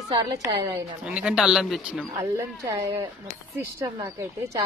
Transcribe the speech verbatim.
సార్లు చాయ్ తాగినాం, ఎందుకంటే అల్లం తెచ్చినాం. అల్లం చాయ్ మస్తు ఇష్టం నాకైతే.